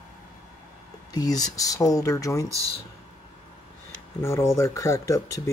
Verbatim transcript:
these solder joints are not all they're cracked up to be.